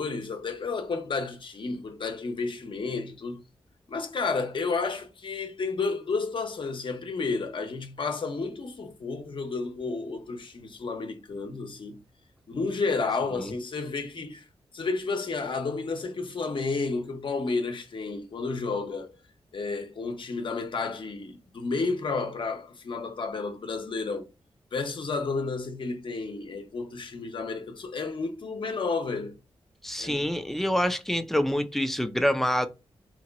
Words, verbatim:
até pela quantidade de time, quantidade de investimento e tudo. Mas, cara, eu acho que tem du- duas situações, assim. A primeira, a gente passa muito sufoco jogando com outros times sul-americanos, assim. No geral, assim, Sim. você vê que, você vê que, tipo assim, a, a dominância que o Flamengo, que o Palmeiras tem quando joga é, com um time da metade, do meio para o final da tabela do Brasileirão, versus a dominância que ele tem é, contra os times da América do Sul, é muito menor, velho. É muito Sim, e eu acho que entra muito isso, gramado.